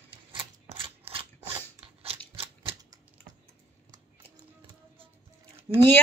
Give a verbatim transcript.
Nie